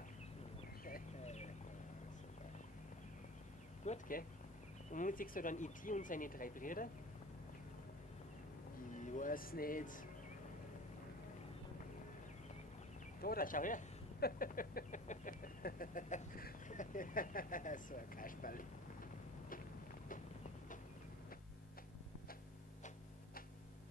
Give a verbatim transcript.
Gut, gell? Und nun siehst du dann E T und seine drei Brüder? Ich weiß nicht. Da, schau her. So ein Kasperli.